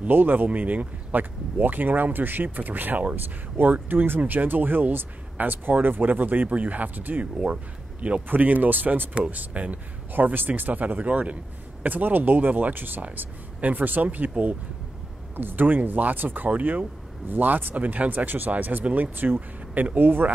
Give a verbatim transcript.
Low level meaning like walking around with your sheep for three hours, or doing some gentle hills as part of whatever labor you have to do, or, you know, putting in those fence posts and harvesting stuff out of the garden. It's a lot of low level exercise. And for some people, doing lots of cardio, lots of intense exercise has been linked to an over